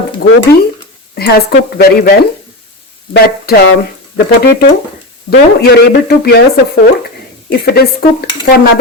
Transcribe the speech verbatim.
gobi has cooked very well, but um, the potato, though you're able to pierce a fork, if it is cooked for another